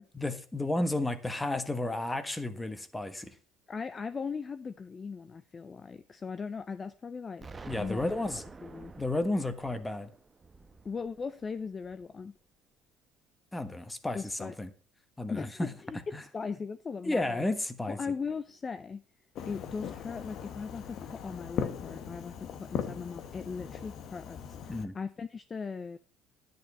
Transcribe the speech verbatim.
The the ones on like the highest level are actually really spicy. I I've only had the green one, I feel like. So I don't know. I, that's probably like Yeah, the not red ones, spicy. the red ones are quite bad. What what flavor is the red one? I don't know, spicy It's like something. I don't know. it's spicy. That's all that Yeah, matters. it's But I spicy. will say, it does hurt. Like if I have like a cut on my lip or if I have like a cut inside my mouth, it literally hurts. Mm. I finished a